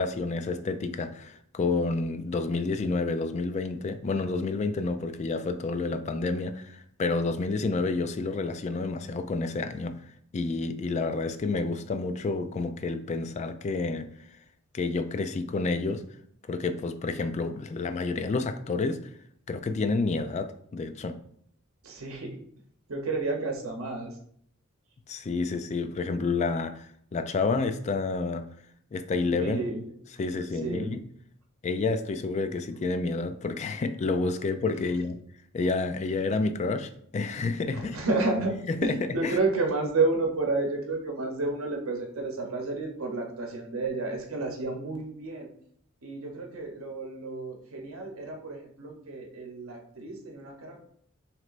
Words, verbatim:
esa estética con dos mil diecinueve, dos mil veinte, bueno, dos mil veinte no, porque ya fue todo lo de la pandemia, pero dos mil diecinueve yo sí lo relaciono demasiado con ese año y, y la verdad es que me gusta mucho como que el pensar que, que yo crecí con ellos, porque pues por ejemplo, la mayoría de los actores creo que tienen mi edad, de hecho. Sí, yo creería que hasta más. Sí, sí, sí. Por ejemplo, la, la chava, esta, esta Eleven, Emily, sí, sí, sí, sí. Emily, ella estoy seguro de que sí tiene mi edad porque lo busqué porque ella, ella, ella era mi crush. Yo creo que más de uno por ahí, yo creo que más de uno le empezó a interesar la serie por la actuación de ella. Es que la hacía muy bien. Y yo creo que lo, lo genial era, por ejemplo, que el- la actriz tenía una cara